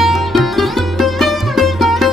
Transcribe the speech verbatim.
(no speech)